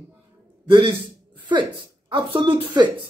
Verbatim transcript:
There is faith, absolute faith.